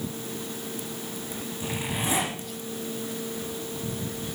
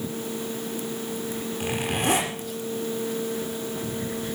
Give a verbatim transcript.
(no speech)